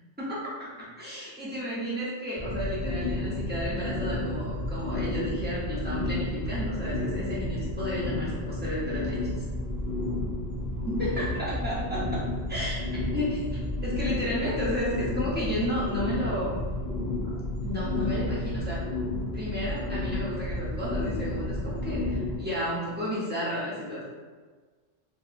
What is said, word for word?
¿Y te imaginas que, o sea, literal, Diana se quedara embarazada como, como ellos dijeron que lo estaban planificando? O sea, ese, ese niño sí podría llamarse postre de tres leches. Es que literalmente, o sea, es, es como que yo no, no me lo, no, no me lo imagino. O sea, primero, a mí no me gustan esas cosas. Y segundo, es como que ya un poco bizarra la situación.